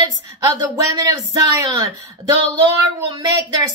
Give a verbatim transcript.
of the women of Zion. The Lord will make their